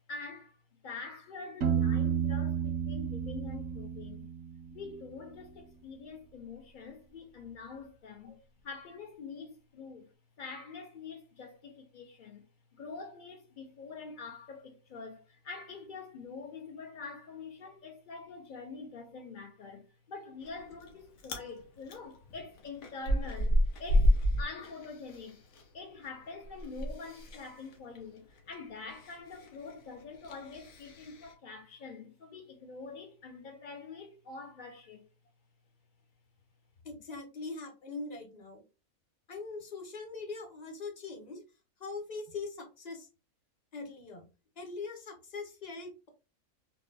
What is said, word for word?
And that's where the line blurs between living and proving. We don't just experience emotions, we announce them. Happiness needs proof, sadness needs justification, growth needs before and after pictures. And if there's no visible transformation, it's like your journey doesn't matter. But real growth is quiet, you know, it's internal, it's unphotogenic. It happens when no one is clapping for you, and that kind of growth doesn't always fit into a caption, so we ignore it, undervalue it, or rush it. Exactly happening right now. And social media also changed how we see success earlier. Earlier, success felt